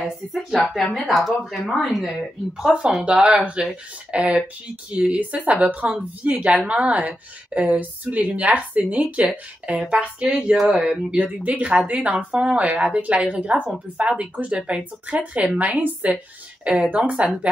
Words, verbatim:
C'est ça qui leur permet d'avoir vraiment une, une profondeur, euh, puis qui, et ça, ça va prendre vie également euh, euh, sous les lumières scéniques, euh, parce qu'il y a, euh, il y a des dégradés, dans le fond, euh, avec l'aérographe, on peut faire des couches de peinture très, très minces, euh, donc ça nous permet